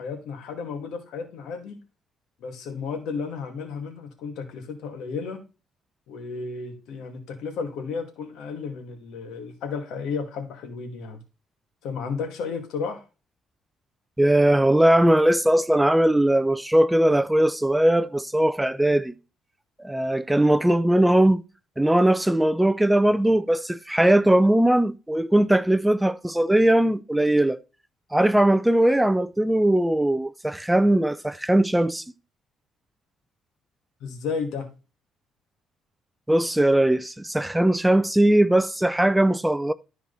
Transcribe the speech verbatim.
حياتنا، حاجة موجودة في حياتنا عادي، بس المواد اللي أنا هعملها منها تكون تكلفتها قليلة، ويعني التكلفة الكلية تكون أقل من ال- الحاجة الحقيقية بحبة حلوين يعني. فما عندكش أي اقتراح؟ ياه والله يا عم، انا لسه اصلا عامل مشروع كده لاخويا الصغير، بس هو في اعدادي. آه، كان مطلوب منهم ان هو نفس الموضوع كده برضو، بس في حياته عموما، ويكون تكلفتها اقتصاديا قليلة. عارف عملت له ايه؟ عملت له سخان سخان شمسي. إزاي ده؟ بص يا ريس، سخان شمسي بس حاجة مصغرة.